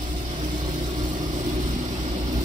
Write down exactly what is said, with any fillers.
(no speech)